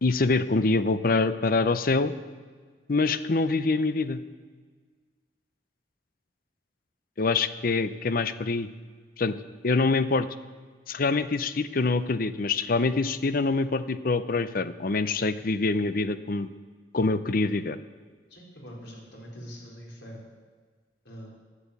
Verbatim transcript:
e saber que um dia vou parar, parar ao céu, mas que não vivi a minha vida. Eu acho que é, que é mais por aí. Portanto, eu não me importo, se realmente existir, que eu não acredito, mas se realmente existir, eu não me importo de ir para o, para o inferno. Ao menos sei que vivi a minha vida como, como eu queria viver. Sim, agora, por exemplo, também tens a cena do inferno. Ah,